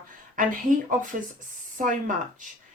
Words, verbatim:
and he offers so much.